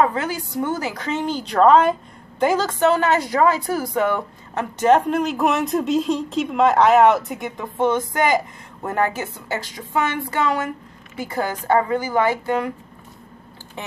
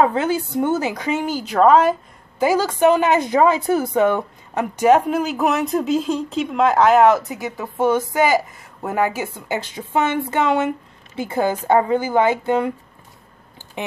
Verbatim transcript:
really smooth and creamy dry. They look so nice dry too, so I'm definitely going to be keeping my eye out to get the full set when I get some extra funds going, because I really like them.